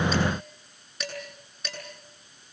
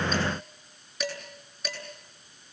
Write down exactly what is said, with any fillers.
(no speech)